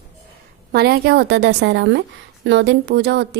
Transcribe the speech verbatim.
हमारे यहाँ क्या होता है, दशहरा में नौ दिन पूजा होती